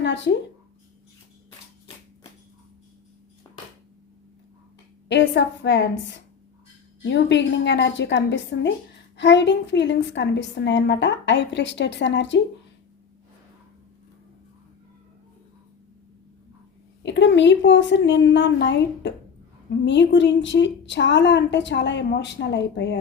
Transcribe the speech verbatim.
Banarasi ace of wands new beginning energy కనిపిస్తుంది. Hiding feelings కనిపిస్తున్నాయి అన్నమాట. I ప్రెస్టెడ్స్ energy. ఇక్కడ మీ పర్సన్ నిన్న నైట్ మీ గురించి చాలా అంటే చాలా ఎమోషనల్ అయిపోయారు.